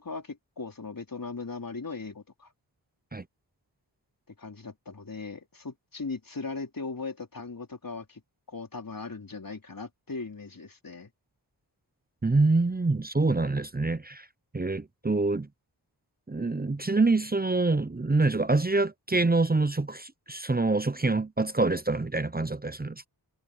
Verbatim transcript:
かは結構そのベトナムなまりの英語とかはい。って感じだったので、そっちにつられて覚えた単語とかは結構多分あるんじゃないかなっていうイメージですね。うーん、そうなんですね。えーっと、うん、ちなみにその、何でしょうか、アジア系のその食品その食品を扱うレストランみたいな感じだったりするんですか？